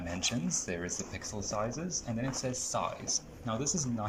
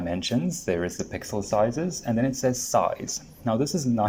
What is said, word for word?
dimensions, there is the pixel sizes, and then it says size. Now this is